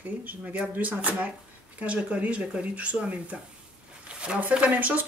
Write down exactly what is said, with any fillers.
Okay? Je me garde deux centimètres. Puis quand je vais coller, je vais coller tout ça en même temps. Alors, faites la même chose